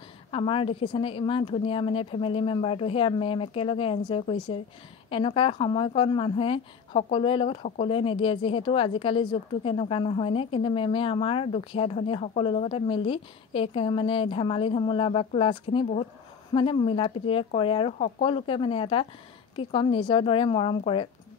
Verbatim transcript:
আমাৰ দেখিছেনে ইমান ধুনীয়া মানে ফেমিলি মেম্বাৰটো সেয়া মেম একেলগে এনজয় কৰিছে। এনেকুৱা সময়কণ মানুহে সকলোৰে লগত সকলোৱে নিদিয়ে, যিহেতু আজিকালি যুগটো কেনেকুৱা নহয়নে, কিন্তু মেমে আমাৰ দুখীয়া ধনী সকলোৰে লগতে মিলি এই মানে ধেমালি ধুমুলা বা ক্লাছখিনি বহুত মানে মিলা প্ৰীতিৰে কৰে আৰু সকলোকে মানে এটা কি ক'ম নিজৰ দৰে মৰম কৰে।